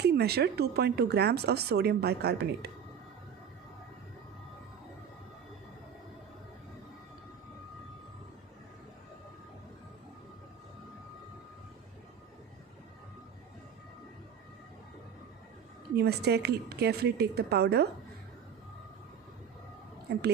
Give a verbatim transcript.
measured two point two grams of sodium bicarbonate. You must take, carefully take the powder and place